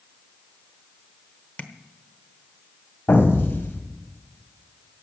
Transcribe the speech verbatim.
(no speech)